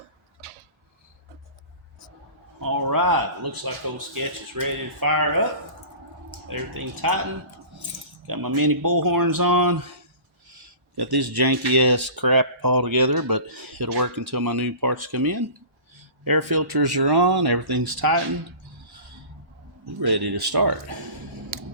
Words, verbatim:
All right, looks like old Sketch is ready to fire up. Everything tightened. Got my mini bullhorns on. Got this janky ass crap all together, but it'll work until my new parts come in. Air filters are on, everything's tightened. Ready to start.